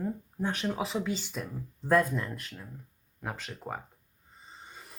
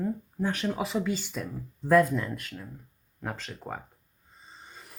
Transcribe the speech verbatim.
naszym osobistym, wewnętrznym na przykład.